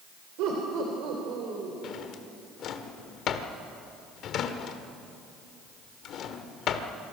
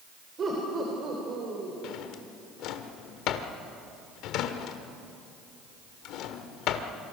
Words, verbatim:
(no speech)